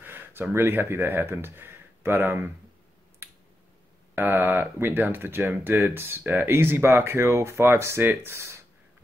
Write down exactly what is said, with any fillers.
So I'm really happy that happened. But um, uh, went down to the gym, did uh, easy bar curl, five sets